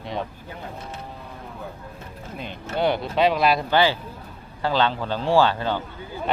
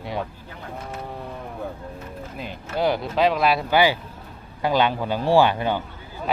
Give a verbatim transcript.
นี่ครับนี่เออขึ้นไปบักลาขึ้นไปข้างหลังผลละงัวพี่น้อง